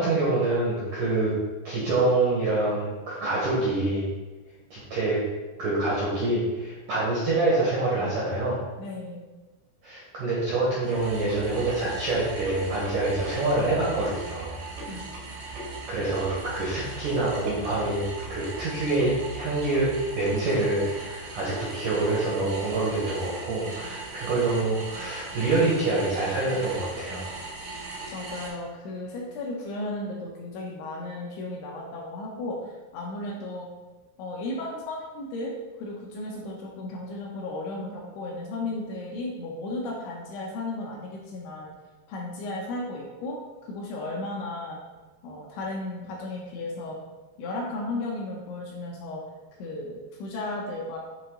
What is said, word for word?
같은 경우는 그 기정이랑 그 가족이 뒤태 그 가족이 반지하에서 생활을 하잖아요. 근데 저 같은 경우는 예전에 혼자 자취할 때 반지하에서 생활을 해봤거든요. 그래서 그 습기나 곰팡이 그 특유의 향기 냄새를 아직도 기억을 해서 너무 공감되는 것 같고 그걸 너무 리얼리티하게 잘 살렸던 것 같아요. 맞아요. 그 세트를 구현하는데도 굉장히 많은 비용이 나갔다고 하고, 아무래도 어, 일반 서민들, 그리고 그중에서도 조금 경제적으로 어려움을 겪고 있는 서민들이 뭐 모두 다 반지하에 사는 건 아니겠지만, 반지하에 살고 있고, 그곳이 얼마나 어, 다른 가정에 비해서 열악한 환경임을 보여주면서 그 부자들과